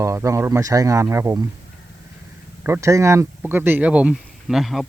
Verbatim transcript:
ต้องเอารถมาใช้งานครับผมรถใช้งานปกติครับผมนะเอา